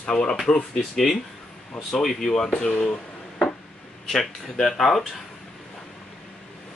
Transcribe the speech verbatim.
I will approve this game. Also, if you want to check that out,